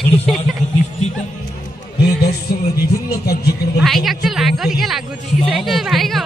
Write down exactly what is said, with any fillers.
ओडिशार प्रतिष्ठित दर्शन विभिन्न कार्यक्रम भाई का लागो टिके लागुची सेटा भाई